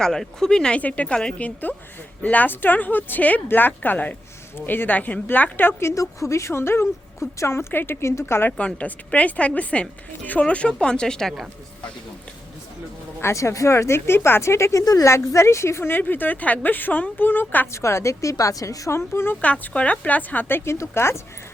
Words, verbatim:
Colour, খুবই nice একটা colour কিন্তু। লাস্ট ওয়ান হচ্ছে ব্ল্যাক কালার, এই যে দেখেন ব্ল্যাকটাও কিন্তু খুবই সুন্দর এবং খুব চমৎকার একটা কিন্তু কালার কন্ট্রাস্ট। প্রাইস থাকবে সেম ষোলোশো পঞ্চাশ টাকা। আচ্ছা ভিউয়ার্স দেখতেই পাচ্ছেন এটা কিন্তু লাক্সারি শিফনের ভিতরে থাকবে, সম্পূর্ণ কাজ করা, দেখতেই পাচ্ছেন সম্পূর্ণ কাজ করা প্লাস হাতে কিন্তু কাজ।